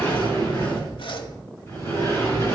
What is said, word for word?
(no speech)